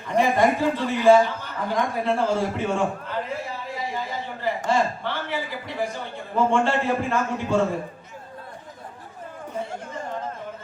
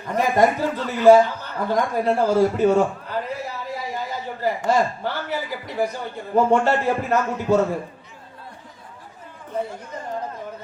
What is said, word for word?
அண்ணா தரித்திரம் சொன்னீங்களா? அந்த நாட்டுல என்னன்னா வரும், எப்படி வரும்? மாமியாருக்கு எப்படி விஷம் வைக்கிறது? உன் பொண்டாட்டி எப்படி நான் கூட்டி போறது?